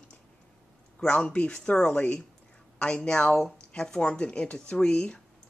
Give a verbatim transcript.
ground beef thoroughly, I now have formed them into three